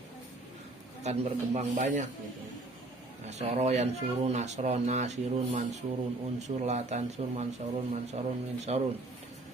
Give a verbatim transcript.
akan berkembang banyak gitu. Nasoroyan, surun, nasron, nasirun, mansurun, unsur, latansur, mansurun, mansurun, minsurun.